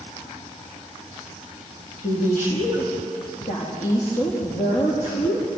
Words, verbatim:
To be sure, that is so very true.